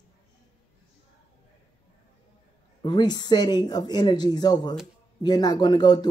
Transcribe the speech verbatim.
resetting of energies over. You're not going to go through